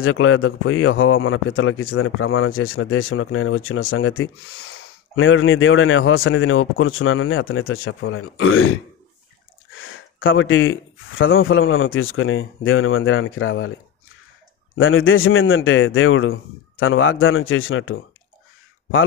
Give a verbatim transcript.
యాజకుల యొద్దకు పోయి యెహోవా మన పితరులకు ఇచ్చదని ప్రమాణం చేసిన దేశంలోకి నేను వచ్చిన సంగతి నేడు నీ దేవుడైన యెహోవా సన్నిధిని ఒప్పుకొనుచున్నానని అతనితో చెప్పలేను. కాబట్టి ప్రథమ ఫలములను తీసుకొని దేవుని మందిరానికి రావాలి. దాని ఉద్దేశం ఏంటంటే దేవుడు తాను వాగ్దానం చేసినట్టు